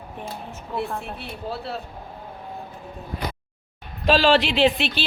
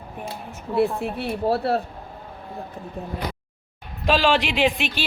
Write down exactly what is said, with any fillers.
ਤੇ ਇਹ ਦੇਸੀ ਘੀ ਬਹੁਤ तो लो जी देसी घी